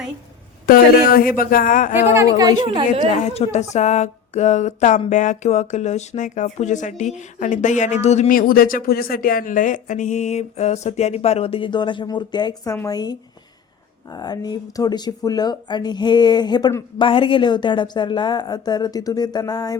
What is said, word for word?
तर हे बघा हा वैष्णवी घेतला आहे छोटासा तांब्या किंवा कलश नाही का पूजेसाठी, आणि दही आणि दूध मी उद्याच्या पूजेसाठी आणलंय. आणि ही सती आणि पार्वतीची दोन अशा मूर्त्या, एक समाई आणि थोडीशी फुलं. आणि हे हे पण बाहेर गेले होते हडपसरला, तर तिथून येताना